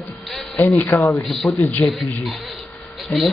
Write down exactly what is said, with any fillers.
Any color we can put is J P G. And